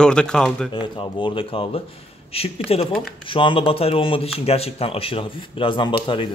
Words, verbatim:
Orada kaldı. Evet abi orada kaldı. Şık bir telefon. Şu anda batarya olmadığı için gerçekten aşırı hafif. Birazdan bataryayı